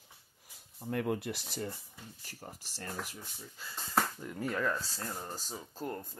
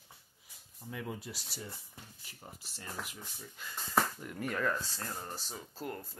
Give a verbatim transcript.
I'm able just to kick off the sandals real quick. Look at me, I got sandals, that's so cool.